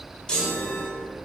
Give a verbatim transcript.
(no speech)